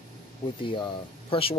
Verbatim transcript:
with the uh, pressure